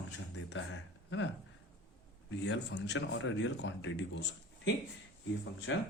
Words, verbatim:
Function देता है है ना, रियल फंक्शन और रियल क्वांटिटी बोल सकते, ठीक। ये फंक्शन